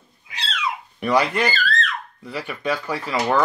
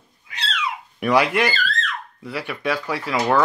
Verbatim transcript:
You like it? Is that the best place in the world?